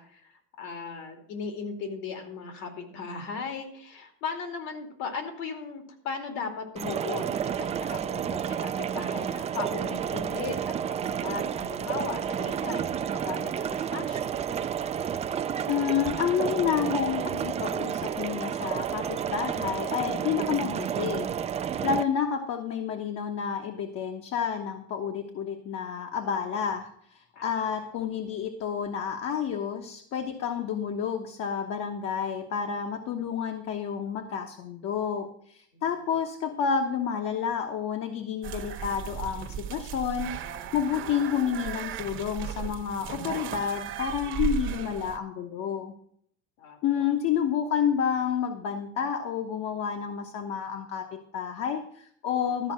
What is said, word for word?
Ah, iniintindi ang mga kapitbahay. Paano naman pa ano po yung paano dapat tumawag sa pamumulit at komunidad? Halimbawa, Hmm, ang mainam makipag-usap muna sa kapitbahay ay pinakamabuti. Lalo na kapag may malinaw na ebidensya ng paulit-ulit na abala. At kung hindi ito naaayos, pwede kang dumulog sa barangay para matulungan kayong magkasundo. Tapos kapag lumalala o nagiging delikado ang sitwasyon, mabuting humingi ng tulong sa mga otoridad para hindi lumala ang gulo. Opo. Hmm, sinubukan bang magbanta o gumawa ng masama ang kapitbahay o